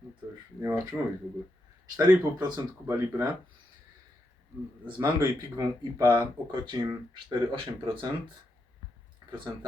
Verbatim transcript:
No to już nie ma o czym mówić w ogóle. cztery i pół procent Cuba Libre. Z mango i pigwą I P A Okocim cztery przecinek osiem procent.